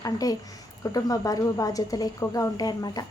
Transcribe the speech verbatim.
అంటే కుటుంబ బరువు బాధ్యతలు ఎక్కువగా ఉంటాయన్నమాట.